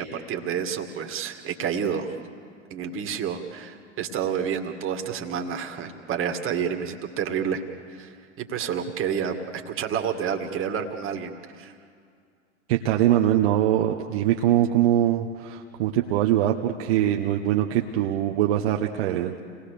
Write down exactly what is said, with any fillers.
a partir de eso, pues he caído en el vicio. He estado bebiendo toda esta semana, paré hasta ayer y me siento terrible. Y pues solo quería escuchar la voz de alguien, quería hablar con alguien. ¿Qué tal, Emanuel? No, dime cómo, cómo, cómo te puedo ayudar porque no es bueno que tú vuelvas a recaer